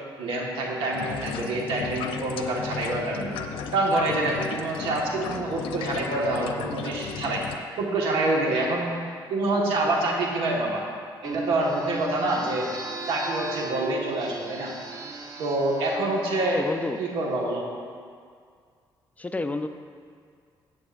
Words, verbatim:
lab থাকে typing থাকে যদি টাইপিং কোনো প্রকার ছাড়াই করা তাও ধরে যে দেখো তুমি হচ্ছে আজকে তোমাকে হুট করে ছাড়াই করে দেওয়া হবে জিনিস ছাড়াই হুট করে ছাড়াই করে দিলে এখন তুমি হচ্ছে আবার চাকরি কিভাবে পাবা এটা তো আর মুখের কথা না যে চাকরি হচ্ছে বললেই চলে আসবে তাই না তো এখন হচ্ছে বন্ধু কি করবা বলো সেটাই বন্ধু